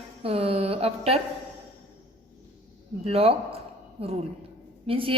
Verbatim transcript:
after block rule means